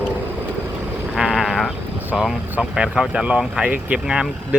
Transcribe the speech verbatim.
ห้าสองสองแปดเขาจะลองไถเก็บงานเดือน